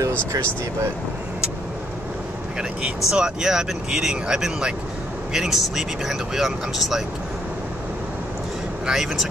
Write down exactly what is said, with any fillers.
It was Kirsty, but I gotta eat. So uh, yeah, I've been eating. I've been like getting sleepy behind the wheel. I'm, I'm just like, and I even took